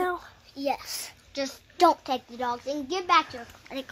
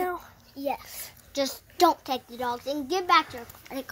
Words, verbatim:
now? Yes. Just don't take the dogs and get back to her.